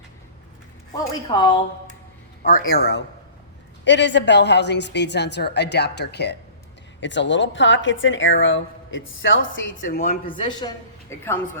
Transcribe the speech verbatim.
what we call our Arrow. It is a bell housing speed sensor adapter kit. It's a little pockets and Arrow. It self-seats in one position. It comes with